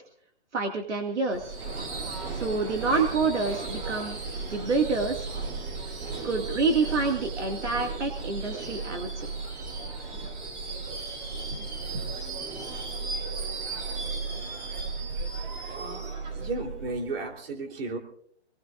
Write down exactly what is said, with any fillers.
five to ten years. So the non coders become the builders, could redefine the entire tech industry, I would say. Uh, yeah, you're absolutely